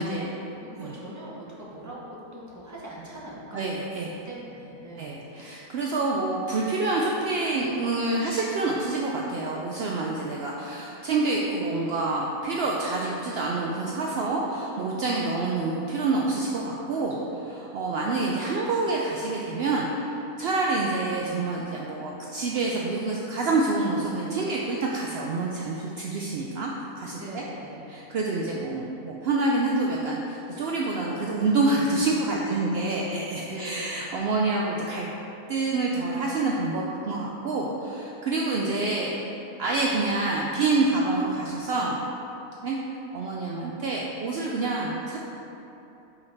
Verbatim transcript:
네. 뭐 네. 전혀 뭐 누가 뭐라고 또 더 하지 않잖아요. 네 그것 네. 때문에. 네. 네. 그래서 뭐 불필요한 쇼핑을 하실 필요는 없으실 것 같아요. 옷을 막 인제 내가 챙겨 입고 뭔가 필요 잘 입지도 않는 옷을 사서 뭐 옷장에 넣어 놓을 필요는 없으실 것 같고 어 만약에 이제 한국에 가시게 되면 차라리 인제 정말 그냥 뭐 그 집에서 미국에서 가장 좋은 옷을 그냥 챙겨 입고 일단 가세요. 어머니 잔소리 들으시니까 가실 때. 네네. 그래도 인제 뭐 뭐 편하긴 해도 약간 쪼리보다는 그래도 운동화라도 신고 가시는 게 예예 네네. 어머니하고 이제 갈등을 덜 하시는 방법인 것 같고 그리고 인제 아예 그냥 빈 가방으로 가셔서 예 어머님한테 옷을 그냥 사